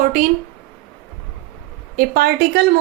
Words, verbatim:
fourteen. A particle